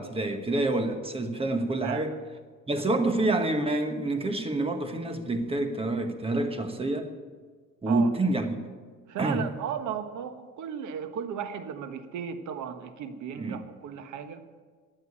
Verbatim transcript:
ابتدائي ابتدائي هو الاساس فعلا في كل حاجه. بس برضه في يعني ما ننكرش ان برضه في ناس بتجتهد اجتهادات شخصيه اه وبتنجح. فعلا. اه ما هو ما هو كل كل واحد لما بيجتهد طبعا اكيد بينجح وكل حاجة.